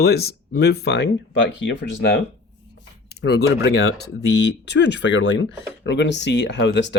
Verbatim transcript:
Let's move Fang back here for just now. And we're going to bring out the two inch figure line, and we're going to see how this